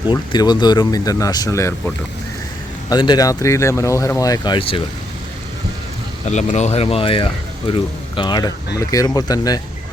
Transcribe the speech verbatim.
ഇപ്പോൾ Thiruvananthapuram international airport, അതിൻ്റെ രാത്രിയിലെ മനോഹരമായ കാഴ്ചകൾ, നല്ല മനോഹരമായ ഒരു കാട്. നമ്മൾ കയറുമ്പോൾ തന്നെ